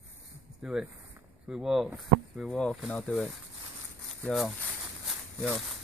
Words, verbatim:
Let's do it. Should we walk? Should we walk and I'll do it? Yo. Yo.